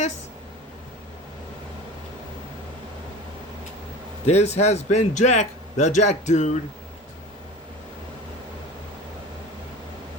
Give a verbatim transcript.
This This has been Jack, the Jack Dude.